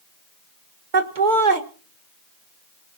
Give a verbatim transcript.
The boy!